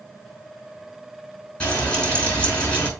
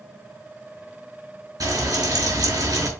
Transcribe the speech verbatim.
(no speech)